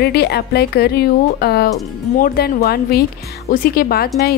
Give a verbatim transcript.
Already apply कर रही हूँ मोर देन वन वीक। उसी के बाद मैं